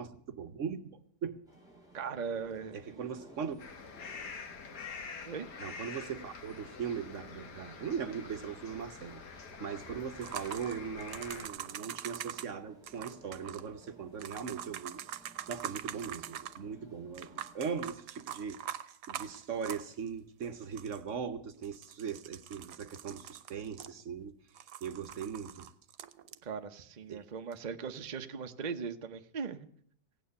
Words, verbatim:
Muito bom, muito bom. Cara, é que quando você... Quando... Oi? Não, quando você falou do filme da... da eu não lembro muito bem se era um filme ou uma série, mas quando você falou, eu não, não tinha associado com a história, mas agora você contando, realmente eu vi. Nossa, é muito bom mesmo, muito bom. Eu amo esse tipo de, de história, assim, que tem essas reviravoltas, tem esse, esse, essa questão do suspense, assim, e eu gostei muito. Cara, sim, né? Foi uma série que eu assisti acho que umas três vezes também.